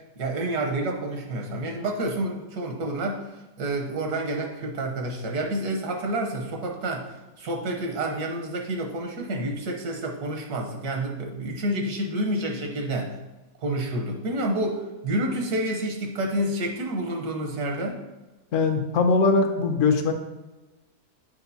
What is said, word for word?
yani ön yargıyla konuşmuyorsam. Yani bakıyorsun çoğunlukla bunlar e, oradan gelen Kürt arkadaşlar. Ya biz hatırlarsınız sokakta sohbeti yani yanınızdakiyle konuşurken yüksek sesle konuşmazdık. Yani üçüncü kişi duymayacak şekilde konuşurduk. Bilmiyorum bu gürültü seviyesi hiç dikkatinizi çekti mi bulunduğunuz yerde? Yani tam olarak bu göçmen